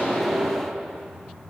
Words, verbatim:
(no speech)